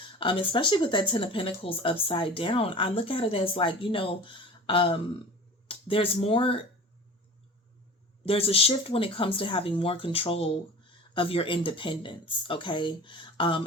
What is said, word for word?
Um, especially with that Ten of Pentacles upside down, I look at it as like, you know, um, there's more, there's a shift when it comes to having more control of your independence. Okay. Um,